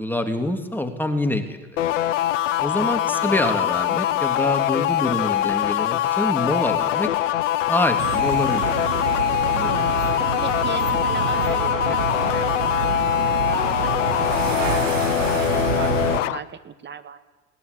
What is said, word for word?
Duygular yoğunsa ortam yine gerilir. O zaman kısa bir ara vermek ya da duygu durumunu dengelemek için mola vermek daha etkili olabilir. Peki mesela bazen özel teknikler var.